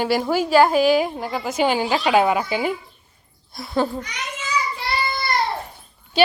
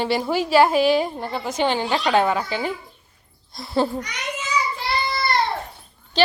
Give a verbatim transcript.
બેન હુઈ જાહે નકર તો શિવાની રખડાવા રાખે નહીં